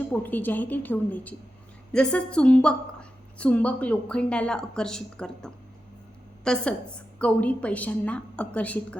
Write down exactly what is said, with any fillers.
पोटली जी आहे ती ठेवून द्यायची. जसं चुंबक चुंबक लोखंडाला आकर्षित करतं तसंच कवडी पैशांना आकर्षित करतं.